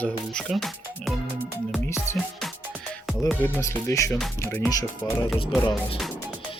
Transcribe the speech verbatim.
Заглушка на місці, але видно сліди, що раніше фара розбиралась.